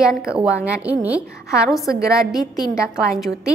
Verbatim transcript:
Kerugian keuangan ini harus segera ditindaklanjuti